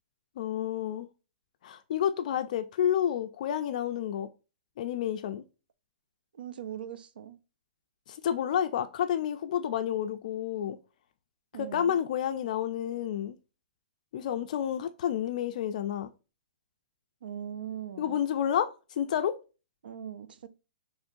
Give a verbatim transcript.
어. 이것도 봐야 돼. 플로우 고양이 나오는 거 애니메이션. 뭔지 모르겠어. 진짜 몰라? 이거 아카데미 후보도 많이 오르고 그 까만 음. 고양이 나오는 요새 엄청 핫한 애니메이션이잖아. 이거 어. 뭔지 몰라? 진짜로? 어 진짜